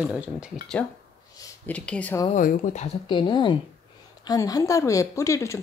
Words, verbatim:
넣어주면 되겠죠. 이렇게 해서 요거 다섯 개는 한 한 달 후에 뿌리를 좀